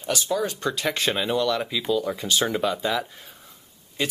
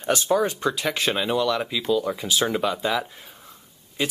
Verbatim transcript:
As far as protection, I know a lot of people are concerned about that.